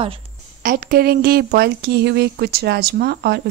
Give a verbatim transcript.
और ऐड करेंगे बॉईल किए हुए कुछ राजमा और